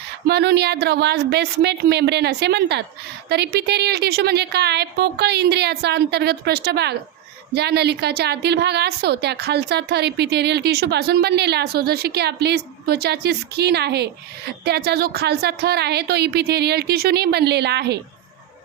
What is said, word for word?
म्हणून याद राहा बेसमेंट मेम्ब्रेन असे म्हणतात. तर इपिथेलियल टिश्यू म्हणजे काय? पोकळ इंद्रियाचा अंतर्गत पृष्ठभाग ज्या नलिकाच्या आतील भाग असतो त्या खालचा थर इपिथेलियल टिश्यूपासून बनलेला असतो. जशी की आपली त्वचाची स्किन आहे त्याचा जो खालचा थर आहे तो इपिथेलियल टिश्यूने बनलेला आहे.